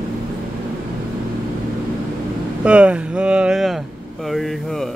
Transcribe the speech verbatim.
Ôi thôi à. Ôi thôi.